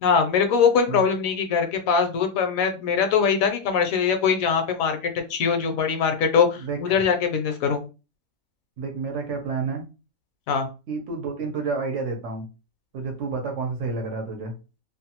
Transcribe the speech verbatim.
हाँ, मेरे को वो कोई प्रॉब्लम नहीं कि घर के पास दूर पर, मैं मेरा तो वही था कि कमर्शियल एरिया कोई जहाँ पे मार्केट अच्छी हो, जो बड़ी मार्केट हो, देख उधर जाके बिजनेस करूँ। देख मेरा क्या प्लान है हाँ। कि तू दो तीन तुझे आइडिया देता हूँ। तुझे तू बता कौन सा सही लग रहा है तुझे।